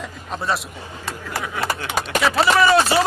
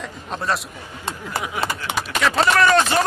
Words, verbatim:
a બધા શકો કે પદમેરો